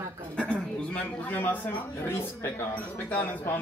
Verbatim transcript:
Uzmeme uzmem asi rýs pekáne. Pekáne s